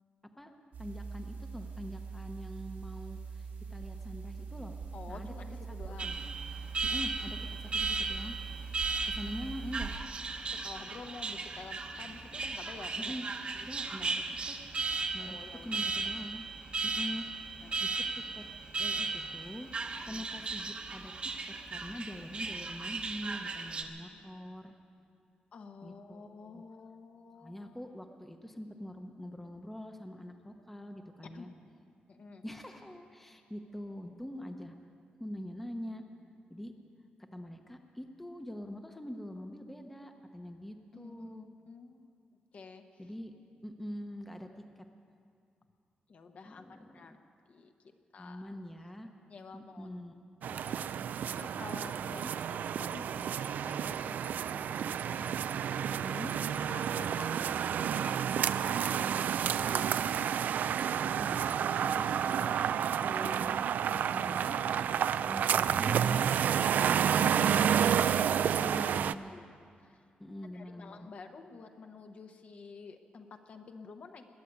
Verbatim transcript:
Apa, tanjakan itu tuh, tanjakan yang mau kita lihat sunrise itu loh. Oh, Nah, ada cuma di tiket situ satu doang. tuh. Mhm, ada tiket satu di situ doang. Kesananya mah enggak. Ke Kawah Bromo, Bukit Dalaman di situ kan nggak bayar. Mhm, enggak, enggak ada tiket. Enggak ada Oh tiket, ya cuma itu doang. Mhm. Justru tiket eh, itu tuh kenapa si Jeep ada tiket karena jalurnya jalur mobil bukan jalur motor gitu. Oh. Soalnya aku waktu itu sempet ngor- ngobrol-ngobrol sama anak lokal gitu kan ya. Mm-mm. Gitu, untung aja aku nanya-nanya. Jadi kata mereka itu jalur motor sama jalur mobil beda katanya gitu. Hmm, oke. Jadi mm-mm, nggak ada tiket Ya udah aman tuh. berarti kita Aman ya. nyewa motor. Mm-mm. Mm-mm. Eh, gimana? Transportasinya mm, Nah, dari gimana Malang gimana? Baru buat menuju si tempat camping Bromo naik